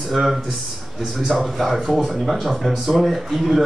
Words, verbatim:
Das, das, das ist auch der klare Vorwurf an die Mannschaft. Wir haben so eine individuelle